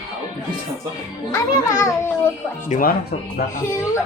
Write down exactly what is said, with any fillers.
Ano ba ang request? Di mana? So,